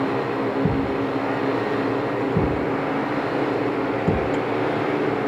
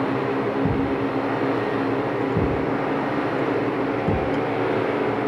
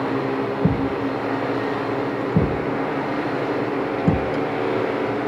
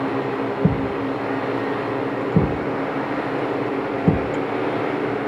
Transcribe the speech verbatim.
(no speech)